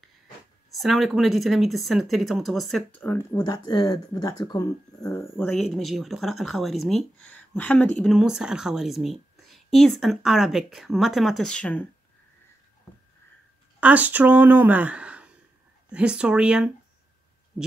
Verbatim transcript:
السلام عليكم ولادي تلاميذ السنة الثالثة متوسط. وضعت وضعت لكم وضعية إدماجية واحدة أخرى. الخوارزمي. محمد ابن موسى الخوارزمي is an Arabic mathematician, astronomer, historian,